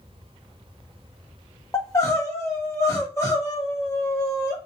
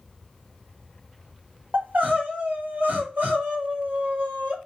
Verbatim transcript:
(no speech)